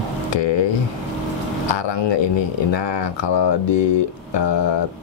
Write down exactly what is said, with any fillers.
Oke, arangnya ini. Nah, kalau di uh,